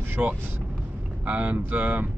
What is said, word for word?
shots, and um,